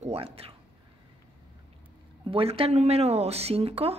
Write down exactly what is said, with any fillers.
cuatro. Vuelta número cinco.